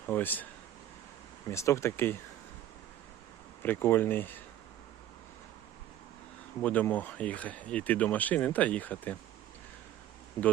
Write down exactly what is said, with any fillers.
Ось місток такий прикольний. Будемо їх йти до машини та їхати.